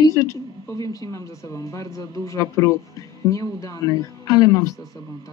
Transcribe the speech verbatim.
I rzeczy, powiem Ci, mam za sobą bardzo dużo prób nieudanych, ale mam za sobą tak.